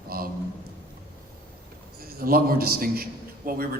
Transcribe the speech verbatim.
Um, a lot more distinction. Well, we were